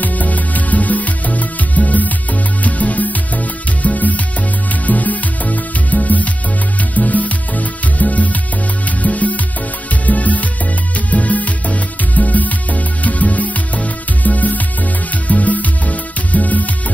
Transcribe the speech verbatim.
(no speech)